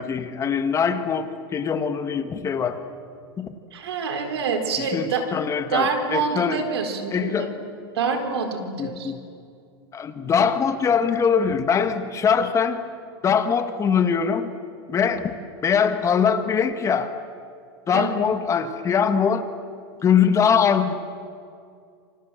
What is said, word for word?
hani Night Mode, gece modu diye bir şey var. Ha evet, şey, da, Dark Mode demiyorsun. Ekran, Dark Mode mu diyorsun? Dark Mode yardımcı olabilir. Ben şahsen Dark Mode kullanıyorum ve beyaz parlak bir renk ya. Dark Mode, yani siyah mod gözü daha az